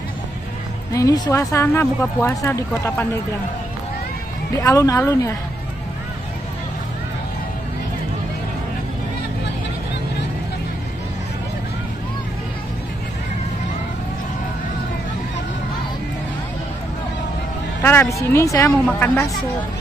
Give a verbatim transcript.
Nah, ini suasana buka puasa di Kota Pandeglang. Di alun-alun ya. Ntar abis ini saya mau makan bakso.